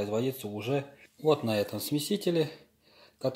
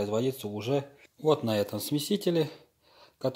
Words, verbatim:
производиться уже вот на этом смесителе,